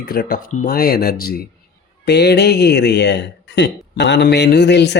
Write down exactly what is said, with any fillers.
Secret of my energy పేడే area. మనం ఎందుకు తెలుసా